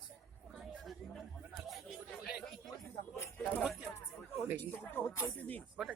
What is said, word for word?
দেখি